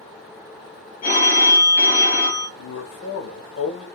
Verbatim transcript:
You were formal only